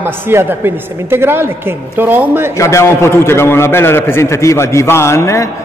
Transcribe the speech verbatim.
Ma sia da quindi sistema integrale che motorhome. Ci abbiamo un po' tutti, abbiamo una bella rappresentativa di van.